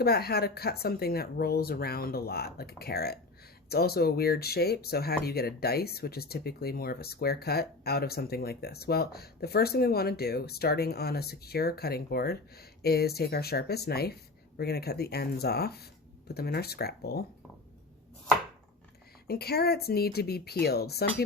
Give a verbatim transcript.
about how to cut something that rolls around a lot, like a carrot. It's also a weird shape, so how do you get a dice, which is typically more of a square cut, out of something like this? Well, the first thing we want to do, starting on a secure cutting board, is take our sharpest knife. We're going to cut the ends off, put them in our scrap bowl. And carrots need to be peeled. Some people